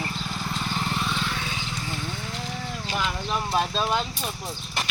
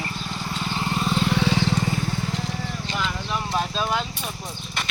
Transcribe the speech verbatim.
મારા નામ બાદવાન છે.